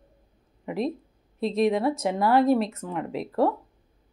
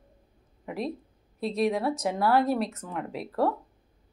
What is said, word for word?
ನೋಡಿ, ಹೀಗೆ ಇದನ್ನು ಚೆನ್ನಾಗಿ ಮಿಕ್ಸ್ ಮಾಡಬೇಕು.